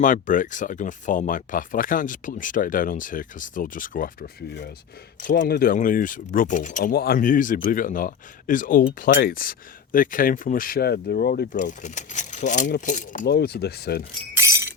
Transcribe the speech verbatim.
my bricks that are going to form my path, but I can't just put them straight down onto here because they'll just go after a few years. So what I'm going to do, I'm going to use rubble, and what I'm using, believe it or not, is old plates. They came from a shed, they were already broken. So I'm going to put loads of this in,